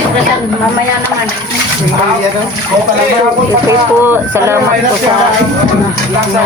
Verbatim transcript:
Mamaya naman. Okay po, salamat po sa